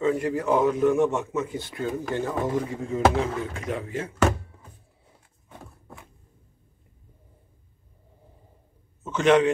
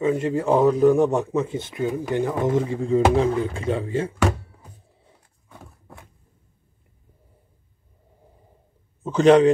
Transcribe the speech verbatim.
Önce bir ağırlığına bakmak istiyorum. Gene ağır gibi görünen bir klavye. Bu klavye